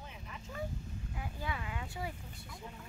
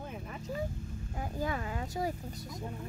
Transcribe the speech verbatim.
Wait, a nacho? Uh, yeah, I actually think she's gonna.